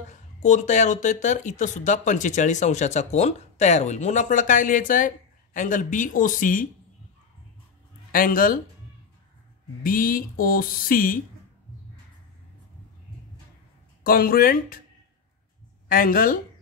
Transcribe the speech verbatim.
कोण तयार होतोय तर इथं सुद्धा पंचेचाळीस अंशाचा कोण तयार होईल. म्हणून आपल्याला काय लिहायचं आहे, angle B O C, angle B O C congruent angle